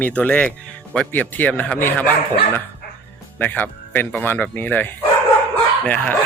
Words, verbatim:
มีตัวเลขไว้เปรียบเทียบนะครับนี่ฮะบ้านผมนะนะครับเป็นประมาณแบบนี้เลยเนี่ยฮะ